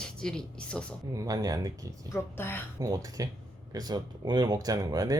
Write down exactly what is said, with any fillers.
체질이 있어서 음, 많이 안 느끼지. 부럽다야. 그럼 어떡해? 그래서 오늘 먹자는 거야? 내일